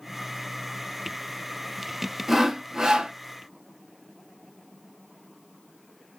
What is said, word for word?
(no speech)